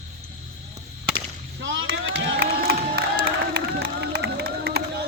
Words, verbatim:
shot